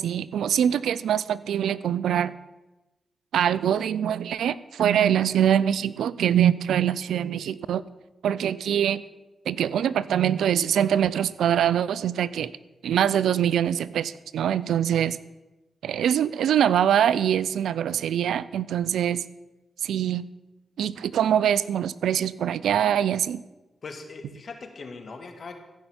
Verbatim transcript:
Sí, como siento que es más factible comprar algo de inmueble fuera de la Ciudad de México que dentro de la Ciudad de México, porque aquí de que un departamento de sesenta metros cuadrados está que más de dos millones de pesos, ¿no? Entonces, es, es una baba y es una grosería, entonces, sí. ¿Y, y cómo ves como los precios por allá y así? Pues eh, fíjate que mi novia acaba